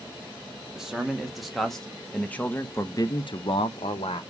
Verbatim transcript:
The sermon is discussed, and the children forbidden to romp or laugh.